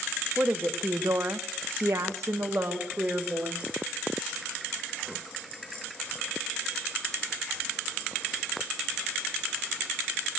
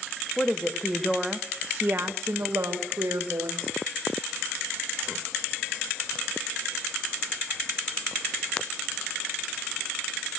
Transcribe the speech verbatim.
"What is it, Theodora?" she asked in a low, clear voice.